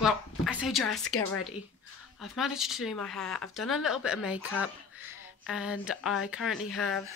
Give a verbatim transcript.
Well, I say dress, get ready. I've managed to do my hair, I've done a little bit of makeup, and I currently have